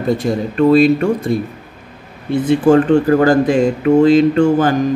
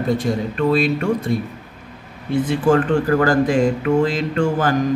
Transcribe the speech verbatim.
చేయాలి. Two into three is equal to ఇక్కడ కూడా అంతే టూ ఇంటూ వన్